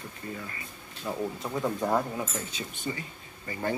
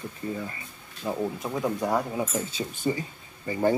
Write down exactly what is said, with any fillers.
cực kỳ là ổn trong cái tầm giá thì nó là bảy triệu rưỡi. Bánh bánh